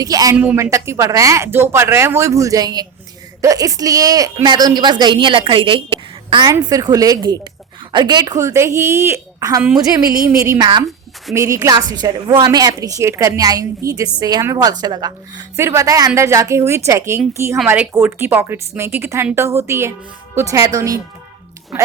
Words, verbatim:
कि end moment तक ही पढ़ रहे हैं, जो पढ़ रहे हैं वो ही भूल जाएंगे, तो इसलिए मैं तो उनके पास गई नहीं, अलग खड़ी रही। एंड फिर खुले गेट, और गेट खुलते ही हम मुझे मिली मेरी मैम, मेरी क्लास टीचर, वो हमें अप्रिशिएट करने आई हुई थी, जिससे हमें बहुत अच्छा लगा। फिर पता है अंदर जाके हुई चेकिंग कि हमारे कोट की पॉकेट्स में, क्योंकि ठंड तो होती है, कुछ है तो नहीं,